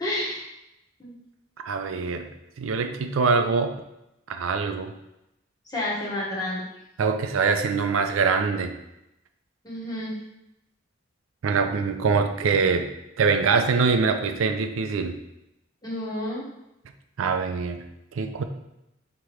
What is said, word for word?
A ver, si yo le quito algo a algo, Se hace más grande. algo que se vaya haciendo más grande, Ujú. me la- mm, como que te vengaste, ¿no? Y me la pusiste bien difícil. No, A ver, ¿qué, cu-